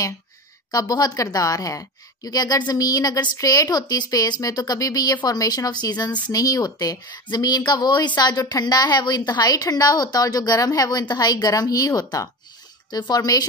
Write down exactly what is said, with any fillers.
का बहुत किरदार है, क्योंकि अगर ज़मीन अगर स्ट्रेट होती स्पेस में तो कभी भी ये फॉर्मेशन ऑफ सीजन्स नहीं होते। ज़मीन का वो हिस्सा जो ठंडा है वो इंतहाई ठंडा होता और जो गर्म है वो इंतहाई गर्म ही होता। तो फॉर्मेशन